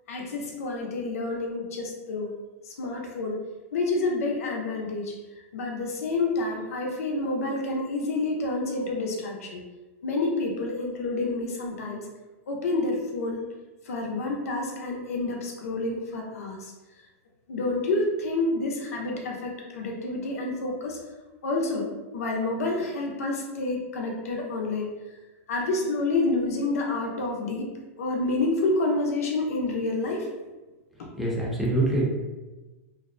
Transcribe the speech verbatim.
Access quality learning just through smartphone, which is a big advantage. But at the same time, I feel mobile can easily turns into distraction. Many people, including me sometimes, open their phone for one task and end up scrolling for hours. Don't you think this habit affect productivity and focus? Also, while mobile help us stay connected online, are we slowly losing the art of deep or meaningful conversation in real life? Yes, absolutely.